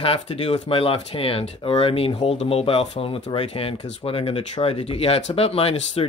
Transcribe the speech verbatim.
have to do with my left hand, or I mean hold the mobile phone with the right hand, because what I'm going to try to do, yeah, it's about minus thirty